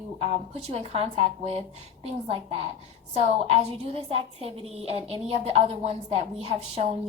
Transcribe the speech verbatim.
um, put you in contact with, things like that. So as you do this activity and any of the other ones that we have shown you,